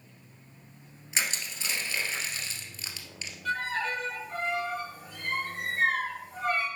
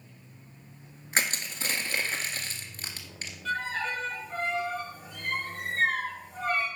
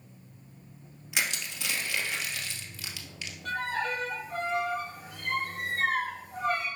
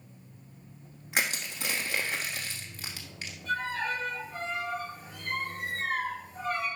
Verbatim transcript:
(no speech)